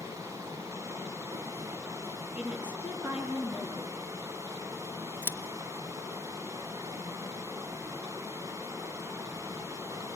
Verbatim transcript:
Ini five hundred.